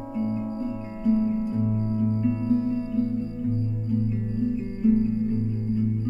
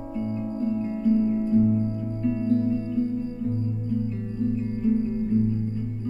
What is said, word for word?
(no speech)